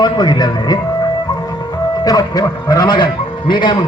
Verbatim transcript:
बघितलेलं नाही हे बघ हे बघ रमाकांत मी काय म्हणतो